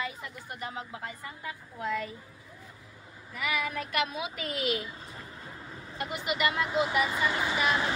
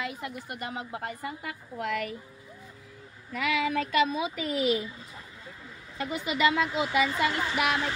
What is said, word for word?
Ay, sa gusto daw magbakal sang takway na may kamuti. Sa gusto daw magutan sang isda, may